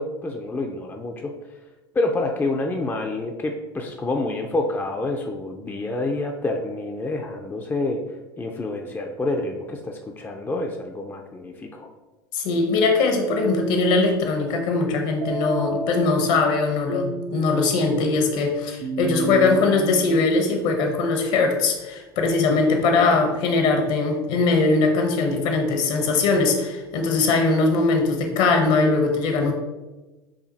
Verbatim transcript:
pues uno lo ignora mucho, pero para que un animal que pues, es como muy enfocado en su día a día termine dejándose influenciar por el ritmo que está escuchando es algo magnífico. Sí, mira que eso, por ejemplo, tiene la electrónica que mucha gente no, pues no sabe o no lo, no lo siente, y es que ellos juegan con los decibeles y juegan con los hertz, precisamente para generarte en, en medio de una canción diferentes sensaciones. Entonces hay unos momentos de calma y luego te llegan